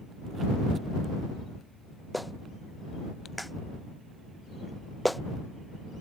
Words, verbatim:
(no speech)